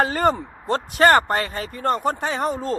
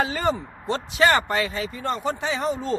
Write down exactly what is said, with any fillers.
ลืมกดแชร์ไปให้พี่น้องคนไทยเฮารู้